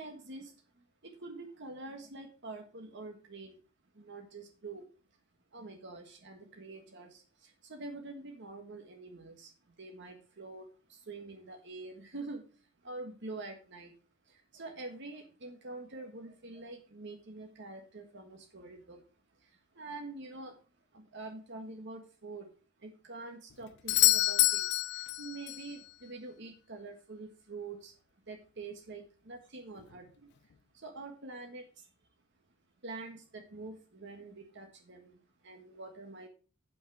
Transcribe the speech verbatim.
exist, it could be colors like purple or green, not just blue. Oh my gosh, and the creatures. So they wouldn't be normal animals. They might float, swim in the air, or glow at night. So every encounter would feel like meeting a character from a storybook. And you know, I'm talking about food. I can't stop thinking about it. Maybe we do eat colorful fruits that taste like nothing on earth. So our planets plants that move when we touch them, and water might